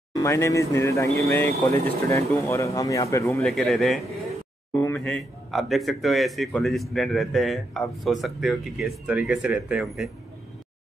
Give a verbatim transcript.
My name is Neeraj Dangi, मैं college student हूँ और हम यहाँ पे रूम लेके रह रहे हैं। रूम है, आप देख सकते हो ऐसे कॉलेज स्टूडेंट रहते हैं। आप सोच सकते हो कि किस तरीके से रहते हैं हम पे।